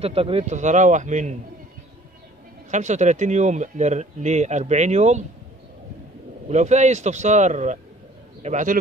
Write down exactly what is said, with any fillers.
التقرير تتراوح من خمسة وثلاثين يوم ل أربعين يوم. ولو في أي استفسار ابعتوا لي